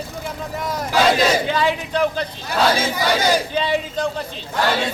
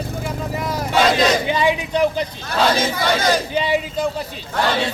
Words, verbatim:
देशमुख यांना न्याय, सीआयडी चौकशी, सीआयडी चौकशी.